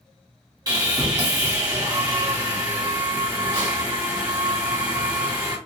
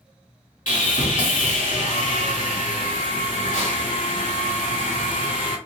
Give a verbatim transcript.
(no speech)